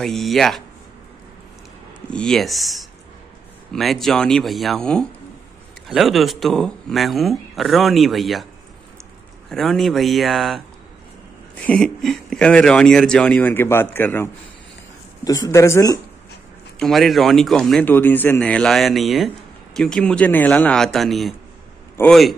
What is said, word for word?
भैया, यस मैं जॉनी भैया हूँ। हेलो दोस्तों, मैं हूँ रोनी भैया। रोनी भैया देखा मैं रोनी और जॉनी बन के बात कर रहा हूँ। दोस्तों दरअसल हमारी रोनी को हमने दो दिन से नहलाया नहीं है, क्योंकि मुझे नहलाना आता नहीं है। ओए